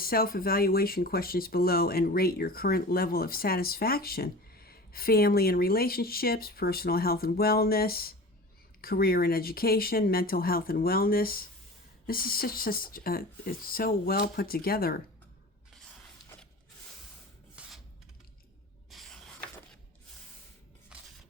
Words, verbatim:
self-evaluation questions below and rate your current level of satisfaction. Family and relationships, personal health and wellness, career and education, mental health and wellness. This is such, such uh, it's so well put together.